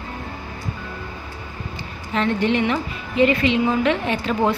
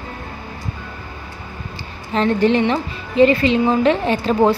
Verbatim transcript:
ഞാനിതിൽ നിന്നും ഈ ഒരു ഫില്ലിംഗ് കൊണ്ട് എത്ര ബോൾസ്